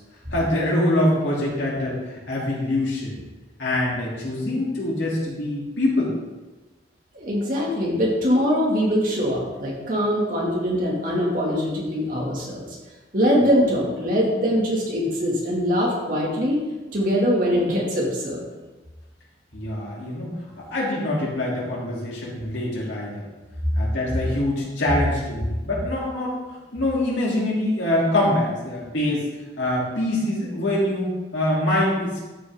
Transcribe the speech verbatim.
Uh, the role of project under evolution and choosing to just be people. Exactly. But tomorrow we will show up like calm, confident, and unapologetically ourselves. Let them talk, let them just exist and laugh quietly together when it gets absurd. Yeah, you know, I did not reply the conversation later either. Uh, that's a huge challenge to me. But no, no, no imaginary uh, comebacks. Uh, pace, uh, peace is when you uh, mind is